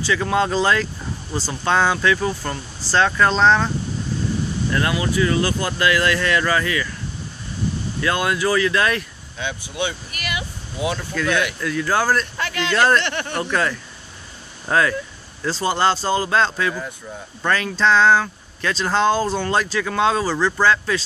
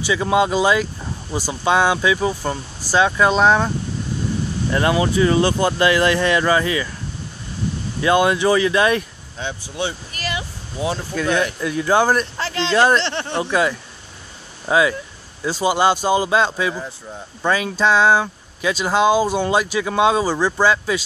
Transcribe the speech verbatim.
Chickamauga Lake with some fine people from South Carolina, and I want you to look what day they had right here. Y'all enjoy your day? Absolutely. Yes. Wonderful Can day. You, is you driving it? I got you got it. it? Okay. Hey, this is what life's all about, people. That's right. Springtime, catching hogs on Lake Chickamauga with Rip Rap Fishing.